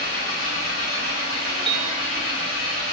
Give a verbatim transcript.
(no speech)